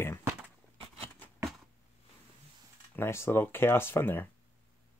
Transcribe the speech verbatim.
game. Nice little Chaos Fun there.